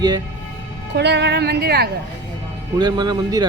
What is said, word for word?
ખોડિયારમાંના મંદિર આગળ ખોડિયારમાંના મંદિર